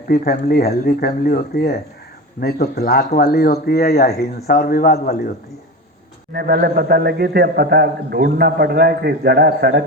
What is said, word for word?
Happy family, healthy family होती है, नहीं तो तलाक वाली होती है या हिंसा और विवाद वाली होती है। पहले पता लगी थी, अब पता ढूंढना पड़ रहा है कि जड़ा सड़क